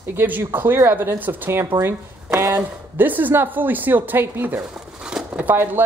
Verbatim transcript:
It gives you clear evidence of tampering, and this is not fully sealed tape either. If I had let